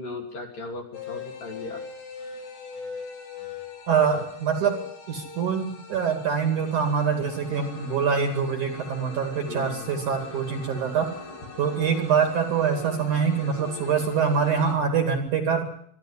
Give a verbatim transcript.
में क्या क्या हुआ, कुछ और बताइए आप। अ, मतलब स्कूल टाइम जो था हमारा, जैसे कि हम बोला ही दो बजे खत्म होता था, फिर चार से सात कोचिंग चल रहा था। तो एक बार का तो ऐसा समय है कि मतलब सुबह सुबह हमारे यहाँ आधे घंटे का